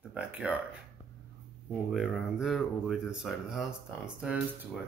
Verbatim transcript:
the backyard. All the way around there, all the way to the side of the house, downstairs to where